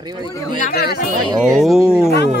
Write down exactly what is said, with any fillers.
Oh.